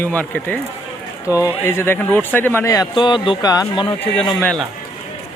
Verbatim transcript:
New মার্কেটে। তো এই যে দেখেন রোড সাইডে মানে এত দোকান, মনে হচ্ছে যেন মেলা।